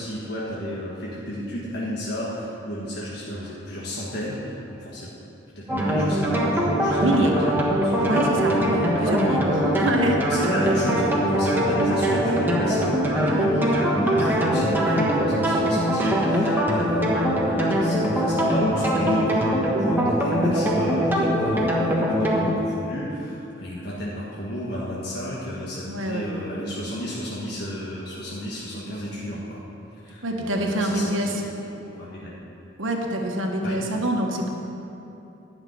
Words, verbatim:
Si toi, tu avais fait toutes tes études à l'INSA, ou à l'INSA, je sais pas, vous êtes plusieurs centaines, donc forcément, peut-être pas juste là. Milliers. Oui, c'est ça. Plusieurs milliers. C'est la même chose. C'est l'organisation du lycée. Une vingtaine par promo, vingt-cinq, ça fait soixante-dix, soixante-dix, soixante-dix, soixante-quinze étudiants. Ouais, puis tu avais fait un B T S. Ouais, puis tu avais fait un B T S avant, donc c'est